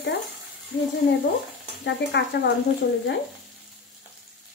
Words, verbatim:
এটা ভেজে নেব যাতে কাঁচা গন্ধ চলে যায়।